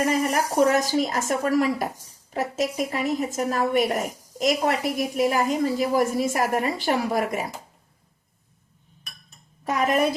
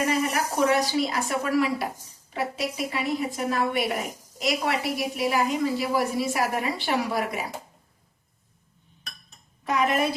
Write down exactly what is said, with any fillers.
ह्याला खुरसणी असं पण म्हणतात. प्रत्येक ठिकाणी ह्याचं नाव वेगळं आहे. एक वाटी घेतलेला आहे म्हणजे वजनी साधारण शंभर ग्रॅम. कारळे